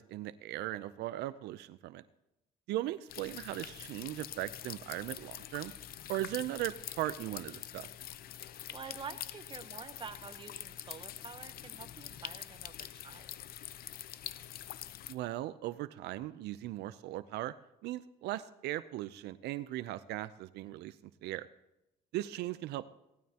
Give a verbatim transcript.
in the air and overall air pollution from it. Do you want me to explain how this change affects the environment long term, or is there another part you want to discuss? Well, I'd like to hear more about how using solar power can help the environment over time. Well, over time, using more solar power means less air pollution and greenhouse gases being released into the air. This change can help